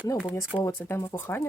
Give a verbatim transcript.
Не обов'язково це тема кохання.